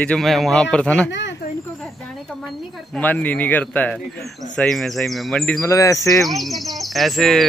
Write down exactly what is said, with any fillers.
ये जो मैं वहाँ पर था ना, तो इनको घर जाने का मन नहीं करता मन ही नहीं करता है। सही में सही में मंडी मतलब ऐसे ऐसे